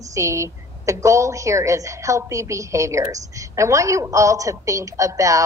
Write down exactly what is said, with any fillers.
see, the goal here is healthy behaviors. I want you all to think about